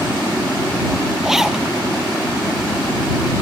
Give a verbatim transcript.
(no speech)